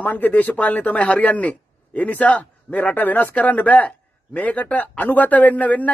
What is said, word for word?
තමන්ගේ දේශපාලනය තමයි හරියන්නේ. ඒ නිසා මේ රට වෙනස් කරන්න බෑ. මේකට අනුගත වෙන්න වෙන්න